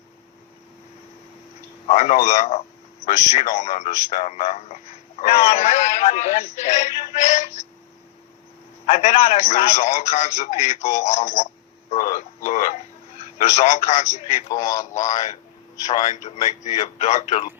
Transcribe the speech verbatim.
I know that, but she don't understand that. No, I'm really not against it. I've been on her side. There's all kinds of people online. Look, look. There's all kinds of people online trying to make the abductor